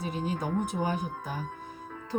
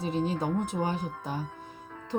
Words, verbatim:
지린이 너무 좋아하셨다.